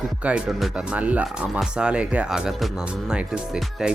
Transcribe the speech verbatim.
കുക്കായിട്ടുണ്ട് കേട്ടോ. നല്ല ആ മസാലയൊക്കെ അകത്ത് നന്നായിട്ട് സെറ്റായി